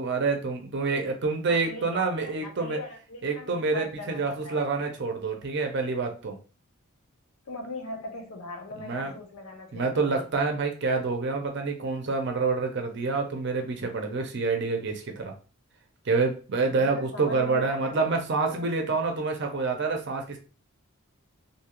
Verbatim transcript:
अरे तुम तुम एक तुम तो एक तो ना मे- एक तो मैं एक तो मेरे पीछे जासूस लगाने छोड़ दो, ठीक है, पहली बात तो। तुम अपनी हरकतें सुधार लो, मैं मैं जासूस लगाना मैं छोड़ तो दूंगी। लगता है भाई कैद हो गया, और पता नहीं कौन सा मर्डर वर्डर कर दिया और तुम मेरे पीछे पड़ गए सी आई डी के केस की तरह। क्या भाई भाई दया, मैं कुछ तो समझ गई गड़बड़ है, तुम्हारी मतलब मैं सांस भी लेता हूँ ना तुम्हें शक हो जाता है, अरे सांस किस।